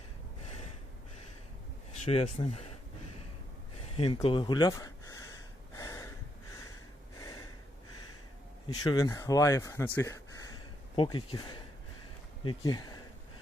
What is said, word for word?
що я з ним інколи гуляв. І що він лаяв на цих покидьків, які